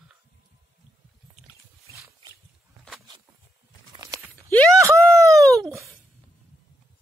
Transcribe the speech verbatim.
Yoo-hoo!